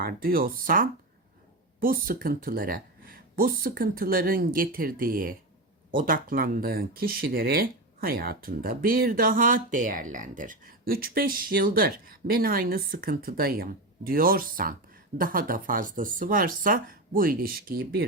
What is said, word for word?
diyorsan bu sıkıntıları, bu sıkıntıların getirdiği odaklandığın kişileri hayatında bir daha değerlendir. üç beş yıldır ben aynı sıkıntıdayım diyorsan, daha da fazlası varsa bu ilişkiyi bir